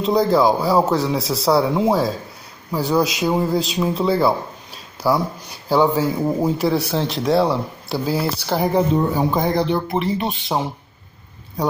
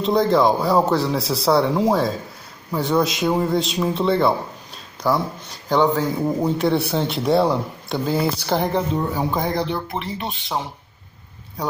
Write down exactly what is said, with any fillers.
Muito legal. É uma coisa necessária? Não é, mas eu achei um investimento legal, tá? Ela vem, o, o interessante dela também é esse carregador, é um carregador por indução. Ela